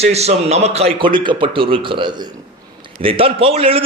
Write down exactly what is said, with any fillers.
சுவிசேஷம் நமக்காய் கொடுக்கப்பட்டு இருக்கிறது. இதைத்தான் பவுல் எழுது